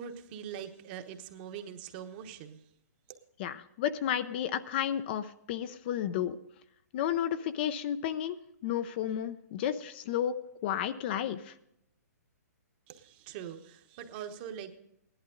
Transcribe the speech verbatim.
would feel like uh, it's moving in slow motion. Yeah, which might be a kind of peaceful though. No notification pinging, no FOMO, just slow, quiet life. True, but also like